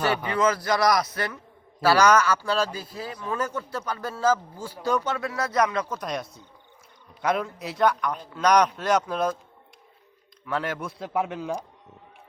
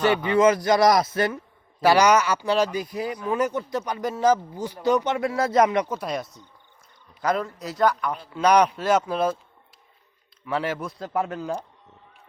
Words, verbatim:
Viewers যারা আছেন তারা আপনারা দেখে মনে করতে পারবেন না, বুঝতেও পারবেন না যে আমরা কোথায় আছি, কারণ এটা না আসলে আপনারা মানে বুঝতে পারবেন না।